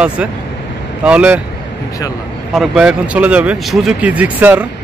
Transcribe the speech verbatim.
আছে, তাহলে ইনশাআল্লাহ ফারুক ভাই এখন চলে যাবে সুজুকি জিক্সার